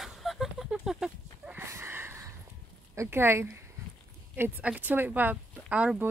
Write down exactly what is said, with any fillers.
Okay, it's actually about our body.